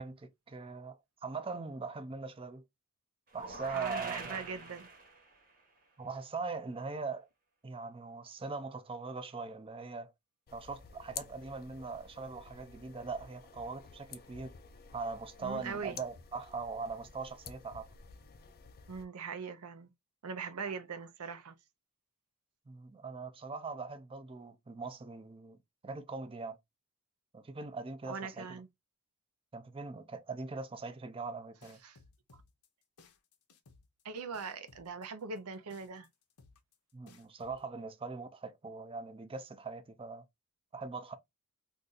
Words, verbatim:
فهمتك. آه، عامة بحب منة شلبي، وانا بحسها بحبها جدا. وبحسها اللي هي يعني ممثلة متطورة شوية، اللي هي لو شفت حاجات قديمة منة شلبي وحاجات جديدة، لا هي تطورت بشكل كبير على مستوى امم قوي. الأداء بتاعها وعلى مستوى شخصيتها حتى. امم دي حقيقة فعلا. انا بحبها جدا الصراحة. مم، أنا بصراحة بحب برضه في المصري حاجات الكوميدي يعني. في فيلم قديم كده اسمه وانا صعيدي، كمان. كان في فيلم كان قديم كده اسمه صعيدي في الجامعة الأمريكية. ايوه، ده بحبه جدا الفيلم ده. مم، بصراحة بالنسبة لي مضحك ويعني بيجسد حياتي، فبحب أضحك.